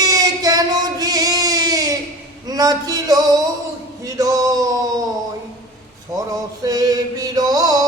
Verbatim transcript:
কেন যে নাচিল হৃদয় সরসে বিরহ।